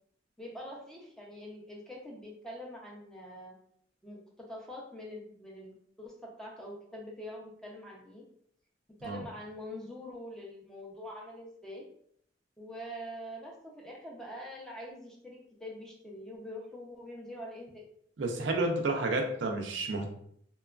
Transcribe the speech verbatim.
بيبقى لطيف يعني ال- الكاتب بيتكلم عن آه، مقتطفات من ال- من القصة بتاعته أو الكتاب بتاعه، بيتكلم عن إيه، بيتكلم اه. عن منظوره للموضوع عامل إزاي. وبس في الآخر بقى اللي عايز يشتري الكتاب بيشتريه وبيروح له وبيمضيله عليه إهداء. بس حلو انت تقرا حاجات مش